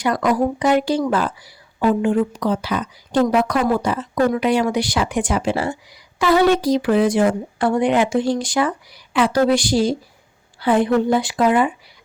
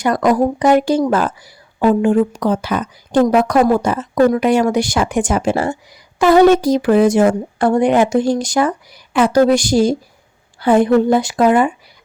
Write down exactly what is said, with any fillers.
অহংকার কিংবা অন্যরূপ কথা কিংবা ক্ষমতা কোনোটাই আমাদের সাথে যাবে না। তাহলে কি প্রয়োজন আমাদের এত হিংসা, এত বেশি হাই হুল্লাস করার?